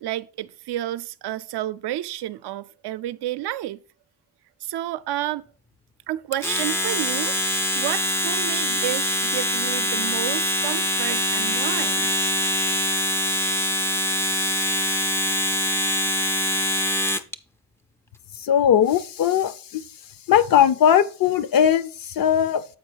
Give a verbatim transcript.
like it feels a celebration of everyday life. So, um, a question for you: what homemade dish give you the most comfort and why? Soup. uh, My comfort food is uh,